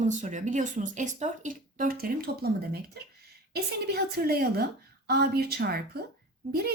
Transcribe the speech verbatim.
Bunu soruyor. Biliyorsunuz S dört ilk dört terim toplamı demektir. S'ini bir hatırlayalım. A bir çarpı bir